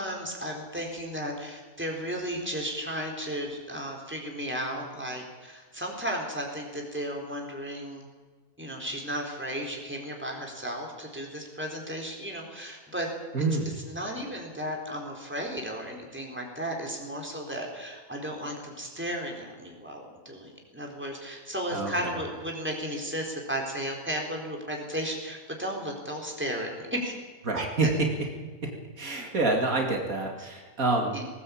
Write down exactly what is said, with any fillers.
Sometimes I'm thinking that they're really just trying to uh, figure me out. Like sometimes I think that they're wondering, you know, she's not afraid. She came here by herself to do this presentation, you know, but it's Mm, it's not even that I'm afraid or anything like that. It's more so that I don't like them staring at me while I'm doing it. In other words, so it's kind of okay. what wouldn't make any sense if I'd say, okay, I'm going to do a presentation, but don't look, don't stare at me. Right. Yeah, no, I get that. Um,